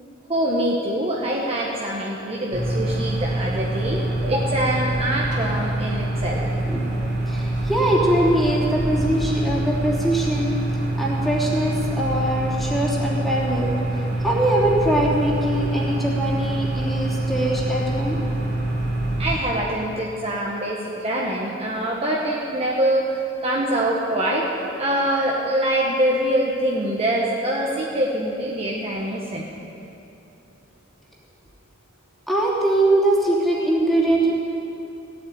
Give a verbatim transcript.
Oh, me too. I had some incredible sushi the other day. It's an art form in itself. Yeah, it really is. The precision, uh, the precision and freshness are just unparalleled. Have you ever tried making any Japanese dish at home? I have attempted some basic ramen, uh, but it never comes out quite uh, like the real thing. There's a secret ingredient I'm missing. I think the secret ingredient